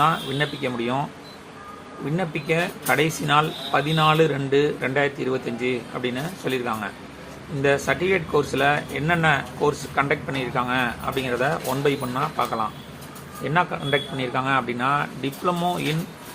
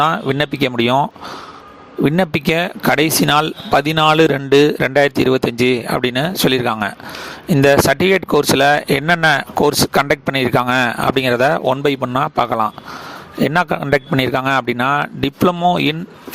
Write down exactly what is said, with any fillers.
தான் விண்ணப்பிக்க முடியும். விண்ணப்பிக்க கடைசி நாள் பதினாலு ரெண்டு ரெண்டாயிரத்தி இருபத்தஞ்சி அப்படின்னு சொல்லியிருக்காங்க. இந்த சர்டிஃபிகேட் கோர்ஸில் என்னென்ன கோர்ஸ் கண்டக்ட் பண்ணியிருக்காங்க அப்படிங்கிறத ஒன் பை ஒன்னாக பார்க்கலாம். என்ன கண்டக்ட் பண்ணியிருக்காங்க அப்படின்னா, டிப்ளமோ இன்